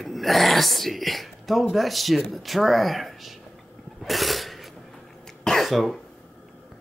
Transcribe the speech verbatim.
Nasty. Throw that shit in the trash. So